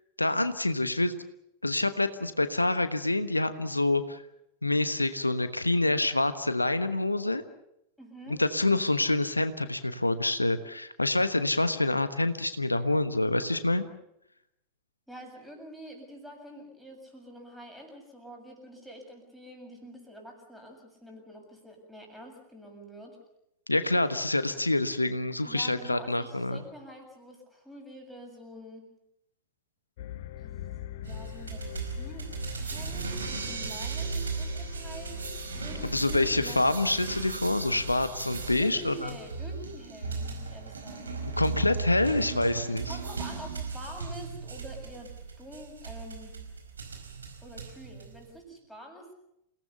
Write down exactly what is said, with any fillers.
da anziehen. So, ich will, also ich habe letztens bei Zara gesehen, die haben so mäßig so eine cleane, schwarze Leinenhose. Mhm. Und dazu noch so ein schönes Hemd, habe ich mir vorgestellt. Aber ich weiß ja nicht, was für eine Art Hemd ich mir da holen soll. Weißt du, ich meine? Ja, also irgendwie, wie gesagt, wenn ihr zu so einem High-End-Restaurant geht, würde ich dir echt empfehlen, dich ein bisschen erwachsener anzuziehen, damit man auch ein bisschen mehr ernst genommen wird. Ja klar, das ist ja das Ziel, deswegen suche ich ja, halt gerade nach. Also ich denke mir halt, so was cool wäre, so ein, ja, so ein Textilhemd, so welche Farben stellst du dir vor? So schwarz und beige? Irgendwie hell, irgendwie hell, muss ich ehrlich sagen. Komplett hell? Ich weiß nicht. Kommt drauf an, ob es warm ist oder eher dunkel, ähm, oder kühl. Wenn es richtig warm ist,